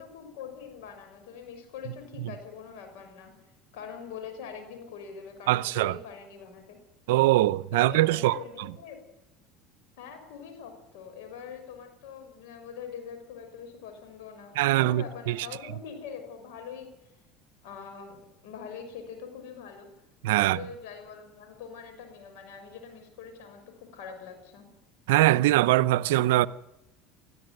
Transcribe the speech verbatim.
খুব কঠিন বানানো, তুমি মিস করেছো ঠিক আছে, কোনো ব্যাপার না। কারণ বলেছে আরেকদিন করিয়ে দেবে, কারণ আচ্ছা। বুঝতেই পারেনি বানাতে। ও, হ্যাঁ ওটা একটু এবার শক্ত। হচ্ছে, হ্যাঁ খুবই শক্ত। এবার তোমার তো আহ, বোধহয় ডেজার্ট খুব একটা বেশি পছন্দ না, হ্যাঁ কোনো আমি ব্যাপার না, তাও মিষ্টি। তুমি শিখে রেখো ভালোই। আহ ভালোই, খেতে তো খুবই ভালো। হ্যাঁ। তবে যাই বলো না, তোমার এটা মি- মানে আমি যেটা মিস করেছি, আমার তো খুব খারাপ লাগছে। হ্যাঁ একদিন আবার ভাবছি আমরা